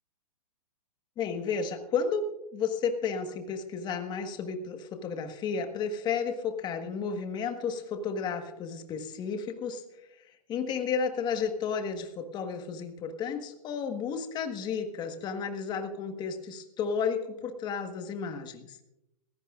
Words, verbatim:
Bem, veja, quando você pensa em pesquisar mais sobre pro- fotografia, prefere focar em movimentos fotográficos específicos, entender a trajetória de fotógrafos importantes ou busca dicas para analisar o contexto histórico por trás das imagens?